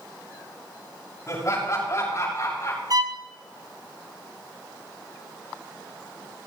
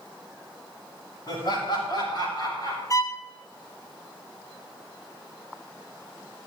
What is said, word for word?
(no speech)